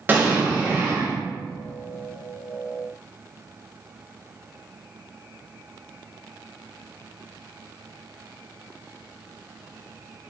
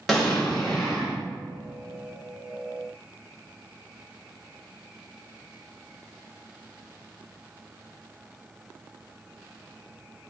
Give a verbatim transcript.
(no speech)